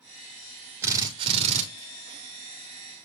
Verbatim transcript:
(no speech)